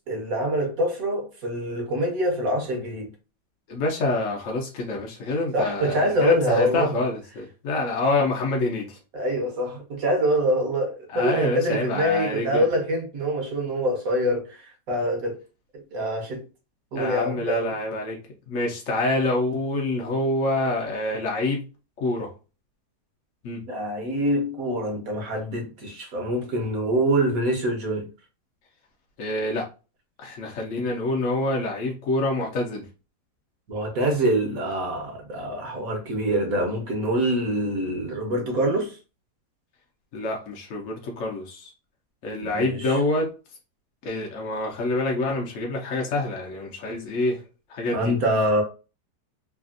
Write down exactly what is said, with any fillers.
اللي عملت طفرة في الكوميديا في العصر الجديد. باشا خلاص كده يا باشا، كده انت صح، كنتش عايز كده انت اقولها سهلتها والله. خالص. لا لا، هو محمد هنيدي. ايوه صح، كنتش عايز اقولها والله. كل اه يا الحاجات باشا، اللي في عيب دماغي كنت عليك هقول كده. لك انت ان هو مشهور ان هو قصير. فكنت يا شت. يا قول يا عم عم لا لا، ده. عيب عليك. مش تعالى اقول هو آه لعيب كورة. مم. لعيب كورة انت ما حددتش، فممكن نقول فينيسيوس جونيور. آه لا، احنا خلينا نقول ان هو لعيب كورة معتزل. معتزل، آه ده حوار كبير ده. ممكن نقول روبرتو كارلوس. لا مش روبرتو كارلوس. اللعيب ماشي. دوت. إيه، هو خلي بالك بقى، انا مش هجيب لك حاجة سهلة يعني، مش عايز ايه حاجة انت دي.